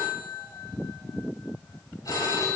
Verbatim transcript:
(no speech)